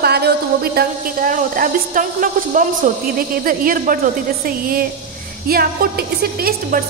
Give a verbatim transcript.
पा रहे हो तो वो भी टंग के कारण होता है। अब इस टंग में कुछ बम्स होती है, देखिए इधर ईयरबड्स होती है, जैसे ये ये आपको टे, इसे टेस्ट बड्स